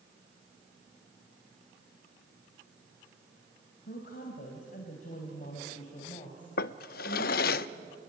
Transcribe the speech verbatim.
Through convents and adjoining monarchical mosques,